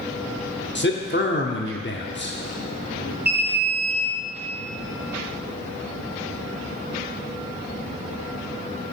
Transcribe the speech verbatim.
Sit firm when you dance.